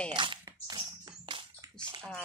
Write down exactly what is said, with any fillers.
Yeah.